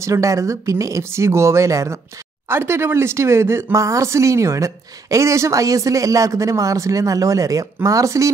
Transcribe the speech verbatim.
ിലുണ്ടായിരുന്നത് പിന്നെ F C ഗോവയിലായിരുന്നു. അടുത്തായിട്ട് നമ്മൾ ലിസ്റ്റ് ചെയ്തത് മാർസലീനിയോ ആണ്. ഏകദേശം ഐ എസ് എല്ലിൽ എല്ലാവർക്കും തന്നെ മാർസലീനിയോ നല്ലപോലെ അറിയാം. മാർസലീനിയോ